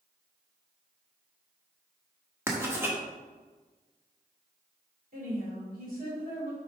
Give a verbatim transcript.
Anyhow, he said that I looked